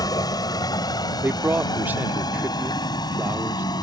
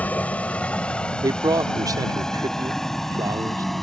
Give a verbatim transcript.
They brought her several tribute, flowers,